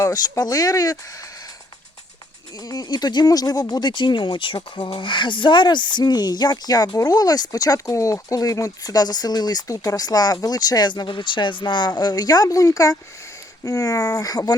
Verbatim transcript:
шпалери, і тоді, можливо, буде тіньочок. Зараз ні. Як я боролась, спочатку, коли ми сюди заселились, тут росла величезна-величезна яблунька. Вона